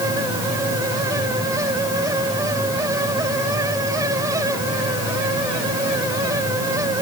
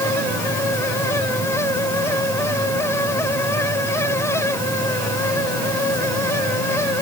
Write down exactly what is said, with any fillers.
(no speech)